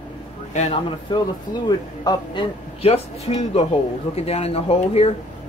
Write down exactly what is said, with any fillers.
And I'm going to fill the fluid up in just to the holes. Looking down in the hole here,